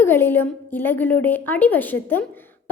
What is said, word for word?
ും ഇലകളുടെ അടിവശത്തും